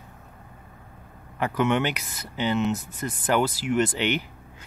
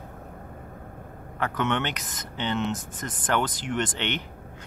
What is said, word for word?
Acromyrmex in the South U S A.